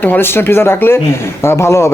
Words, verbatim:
Holstein Friesian রাখলে ভালো হবে।